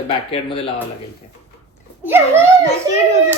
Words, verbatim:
Backyard मध्ये लावावं लागेल काय?